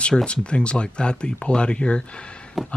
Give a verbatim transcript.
inserts and things like that that you pull out of here.